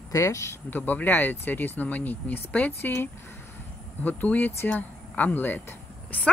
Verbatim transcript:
теж додаються різноманітні спеції, готується омлет.